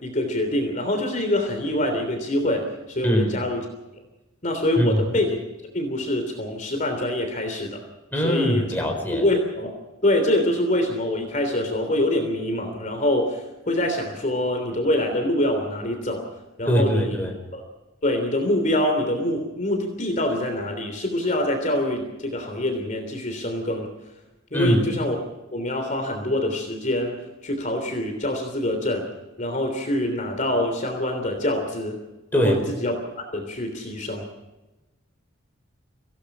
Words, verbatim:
一个决定，然后就是一个很意外的一个机会，所以我就加入进去了。那所以我的嗯背景并不是从师范专业开始的，所以嗯，这了解。为什么？对，这也就是为什么我一开始的时候会有点迷茫，然后会在想说你的未来的路要往哪里走，然对后你对对，对你的目标、你的目目的地到底在哪里？是不是要在教育这个行业里面继续深耕？因为就像嗯我我们要花很多的时间去考取教师资格证，然后去拿到相关的教资，然后你自对。己要不断的去提升。